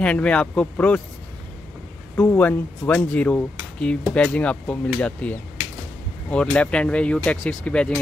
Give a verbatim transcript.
hand में आपको pro to one one zero की बैजिंग आपको मिल जाती है और लेफ्ट हैंड में यू टेक सिक्स की बैजिंग